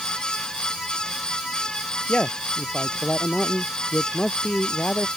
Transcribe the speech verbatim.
Yes, he fights for that mountain, which must be rather